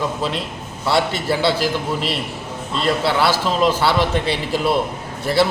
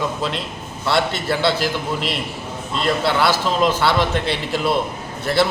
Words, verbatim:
కప్పుకొని పార్టీ జెండా చేతబూని ఈ యొక్క రాష్ట్రంలో సార్వత్రిక ఎన్నికల్లో జగన్